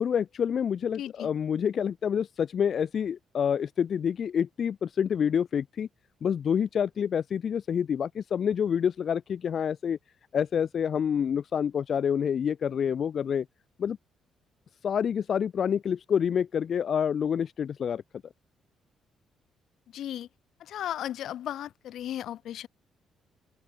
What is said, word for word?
पर वो एक्चुअल में मुझे लग जी, जी। अ, मुझे क्या लगता है मतलब सच में ऐसी अ, स्थिति थी कि अस्सी परसेंट वीडियो फेक थी। बस दो ही चार क्लिप ऐसी थी जो सही थी। बाकी सबने जो वीडियोज़ लगा रखी है कि हाँ, ऐसे ऐसे-ऐसे हम नुकसान पहुँचा रहे हैं उन्हें, ये कर रहे हैं, वो कर रहे हैं। मतलब सारी की सारी पुरानी क्लिप्स को रीमेक करके अ, लोगों ने स्टेटस लगा रखा था। जी। अच्छा, जब बात कर रहे हैं ऑपरेशन